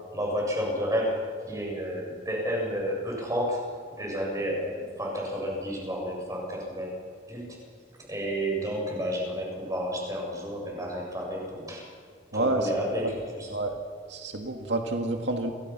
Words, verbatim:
ma voiture de rêve, qui est une B M E trente des années fin quatre-vingt-dix, voire même fin quatre-vingt-huit. Et donc, bah, j'aimerais pouvoir acheter un jour et la réparer pour, pour ouais, rouler avec. C'est beau. Enfin, tu voudrais prendre